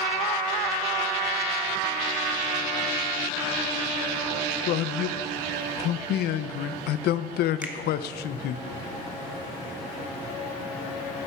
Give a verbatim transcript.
Roger, don't be angry. I don't dare to question you.